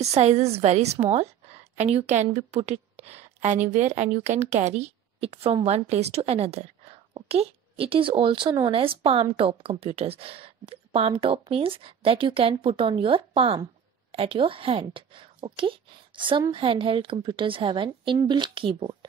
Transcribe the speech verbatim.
size is very small and you can be put it anywhere and you can carry it from one place to another. Okay, it is also known as palm top computers. Palm top means that you can put on your palm at your hand. Okay, some handheld computers have an inbuilt keyboard.